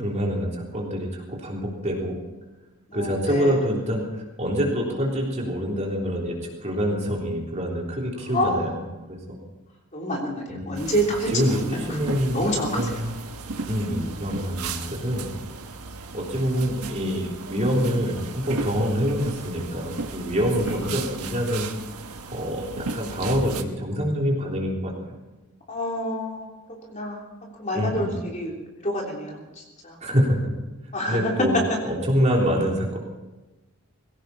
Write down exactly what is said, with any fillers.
그러면은 사건들이 자꾸 반복되고 그 자체보다 또 네. 일단 언제 또 터질지 모른다는 그런 예측 불가능성이 불안을 크게 키우잖아요. 그래서 너무 맞는 말이에요. 음 언제 터질지 지금 모른다는 그 말이 느끼시는 너무 정확하세요. 음 그런 것들은 어찌 보면 이 위험을 한번 경험을 해 보셨으니까 그 위험을 먼저 감지하는 어 약간 방어적인 정상적인 반응인 것 같아요. 어 그렇구나. 어 그 말만 들어도 음음. 되게 위로가 되네요 진짜. 그래도 또 엄청난 많은 사건